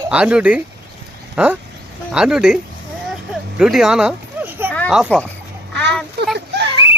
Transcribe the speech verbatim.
on duty on duty duty Ana ఆఫా